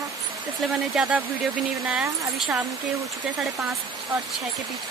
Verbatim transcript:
इसलिए मैंने ज़्यादा वीडियो भी नहीं बनाया। अभी शाम के हो चुके हैं साढ़े पाँच और छः के बीच।